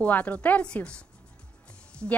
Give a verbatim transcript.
cuatro tercios.